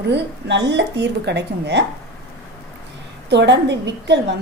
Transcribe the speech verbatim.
ஒரு நல்ல தீர்வு கிடைக்குங்க. தொடர்ந்து விக்கல் வந்து